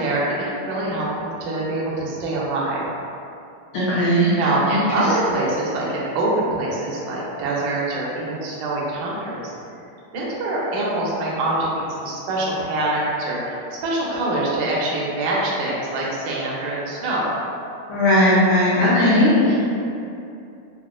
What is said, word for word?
there, and it can really help to be able to stay alive. Okay. Now, in public places, like in open places like deserts or even snowy tundras, that's where animals might often use some special patterns or special colors to actually match things like sand or the snow. Right, right. Okay.